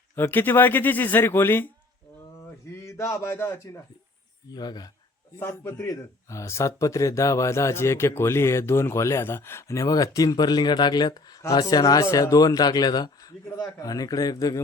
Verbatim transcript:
अ, किती बाय कितीची सरी खोली? अं, ही दहा बाय दहाची ना. ही बघा सात पत्री आहेत. हा, सात पत्रे दहा बाय दहाची एक एक खोली आहे. दोन खोल्या आता आणि बघा तीन परलिंगा टाकल्यात. अशा ना अशा दोन टाकल्यात. इकडे दाखवा. आणि इकडे एकदम